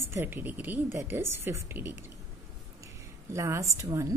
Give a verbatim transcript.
thirty degree, that is fifty degree. Last one,